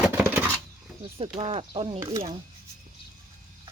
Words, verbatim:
รู้สึกว่าต้นนี้เอียง